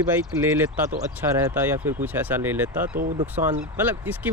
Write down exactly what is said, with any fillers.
bike ले लेता तो अच्छा रहता या फिर कुछ ऐसा ले लेता तो नुकसान, मतलब इसकी